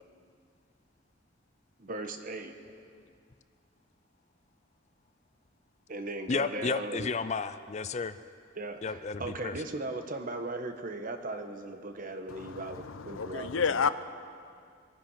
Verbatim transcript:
verse eight. And then Yep, yep, if you don't mind. Yes, sir. Yeah. Yep, that'll be Okay, this is what I was talking about right here, Craig. I thought it was in the book of Adam and Eve. I was Okay, yeah. I,